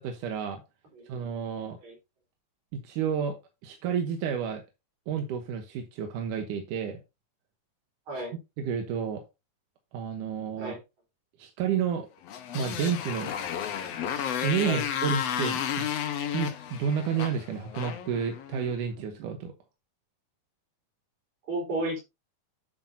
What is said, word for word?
としたら、その、一応、光自体はオンとオフのスイッチを考えていて、はい。ってくると、あの、はい。光の、まあ、電池のエネルギーの効率って、どんな感じなんですかね、白膜太陽電池を使うと。高効率